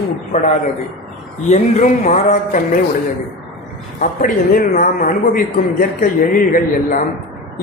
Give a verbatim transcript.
உட்படாதது, என்றும் மாறாத்தன்மை உடையது. அப்படியெனில் நாம் அனுபவிக்கும் இயற்கை எழில்கள் எல்லாம்